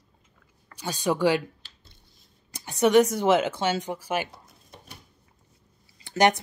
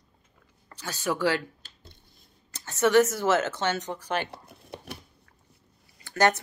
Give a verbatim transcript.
That's so good. So this is what a cleanse looks like. That's